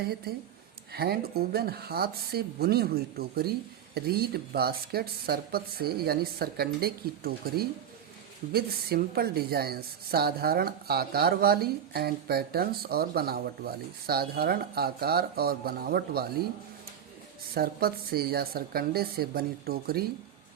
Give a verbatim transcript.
रहे थे। Hand woven हाथ से बुनी हुई टोकरी, रीड बास्केट सरपत से यानी सरकंडे की टोकरी, विद सिंपल डिजाइंस साधारण आकार वाली, एंड पैटर्न्स और बनावट वाली, साधारण आकार और बनावट वाली सरपत से या सरकंडे से बनी टोकरी